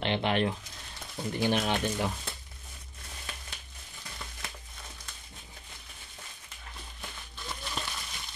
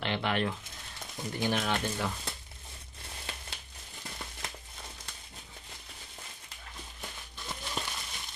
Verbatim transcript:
Tayo tayo. Kuntingin na natin to.